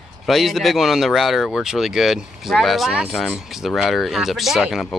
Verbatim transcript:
But I use the big one on the router. It works really good because it lasts a long time because the router ends up sucking up a